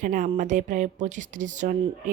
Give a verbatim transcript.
এখানে আমাদের প্রায় পঁচিশ ত্রিশ জন